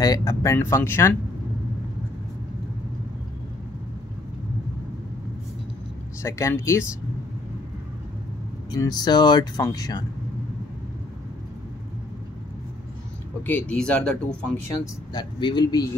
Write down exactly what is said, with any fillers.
है append function, second is insert function. Okay, these are the two functions that we will be using.